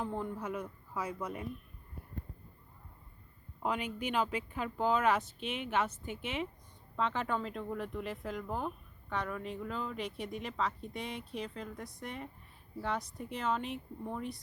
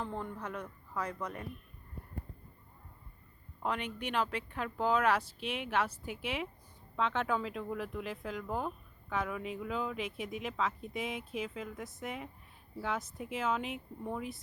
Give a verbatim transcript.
মন ভালো হয় বলেন? অনেক দিন অপেক্ষার পর আজকে গাছ থেকে পাকা টমেটোগুলো তুলে ফেলবো, কারণ এগুলো রেখে দিলে পাখিতে খেয়ে ফেলতেছে। গাছ থেকে অনেক মরিচ